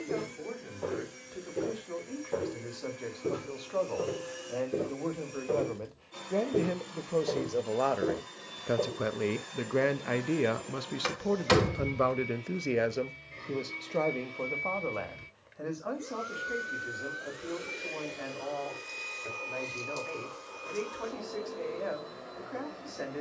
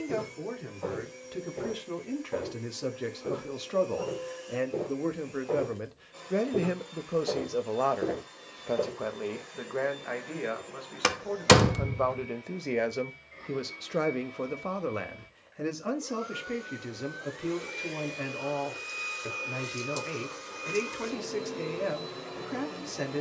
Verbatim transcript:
Wartenberg took a personal interest in his subject's uphill struggle, and the Württemberg government granted him the proceeds of a lottery. Consequently, the grand idea must be supported with unbounded enthusiasm. He was striving for the fatherland, and his unselfish patriotism appealed to one and all. In nineteen oh eight, at eight twenty-six a m, the craft descended